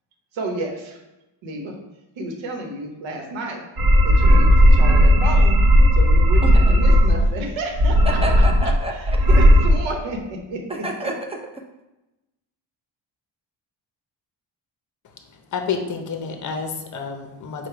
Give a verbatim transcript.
So yes, Neva, he was telling you last night that you needed to charge that phone so you wouldn't have to miss nothing. This morning. I've been thinking it as um, Mother